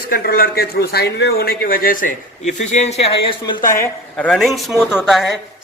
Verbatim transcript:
controller के through sine wave होने की वजह से इफिशियंसी हाईएस्ट मिलता है, रनिंग स्मूथ होता है,